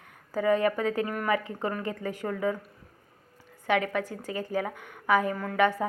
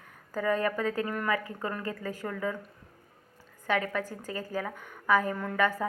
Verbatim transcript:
तर या पद्धतीने मी मार्किंग करून घेतलं. शोल्डर साडेपाच इंच घेतलेला आहे. मुंडा असा